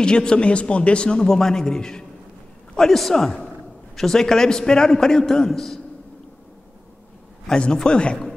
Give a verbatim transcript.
dias para me responder, senão não vou mais na igreja. Olha só, Josué e Caleb esperaram quarenta anos. Mas não foi o recorde.